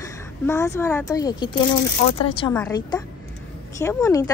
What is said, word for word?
Más barato y aquí tienen otra chamarrita. Qué bonita.